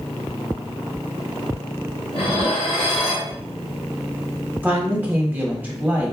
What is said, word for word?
Find the K of the electric light.